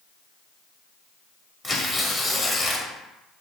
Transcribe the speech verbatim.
(no speech)